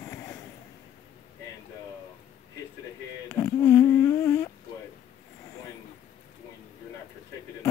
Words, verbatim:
and uh, hits to the head, that sort of thing. But when when you're not protected in